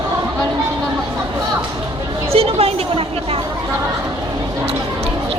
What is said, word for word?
Magaling sila mag- Sino ba hindi ko nakita?